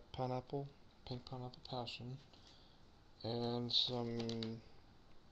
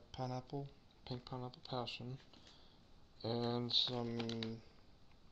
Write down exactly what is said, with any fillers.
pineapple, pink pineapple passion, and some